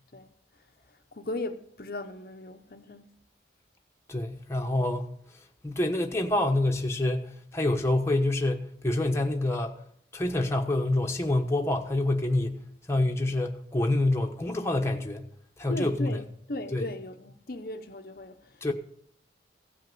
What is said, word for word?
对，谷歌也不知道能不能用，反正。对，然后对那个电报那个，其实它有时候会就是，比如说你在那个 Twitter 上会有那种新闻播报，它就会给你相当于就是国内的那种公众号的感觉，它有这个功能。对对 对, 对，有订阅之后就会有。对。